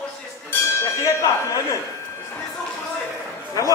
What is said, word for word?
يا اخي اطلع في الامن.